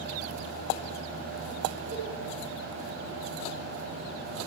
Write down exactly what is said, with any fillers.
(no speech)